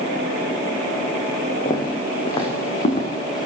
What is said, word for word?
(no speech)